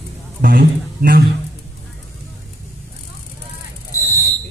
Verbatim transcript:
bảy năm